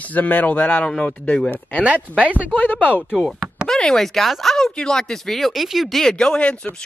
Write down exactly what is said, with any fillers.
pieces of metal that I don't know what to do with. And that's basically the boat tour. But anyways, guys, I hope you liked this video. If you did, go ahead and subscribe.